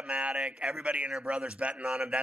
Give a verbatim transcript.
automatic. Everybody and their brother's betting on him. That's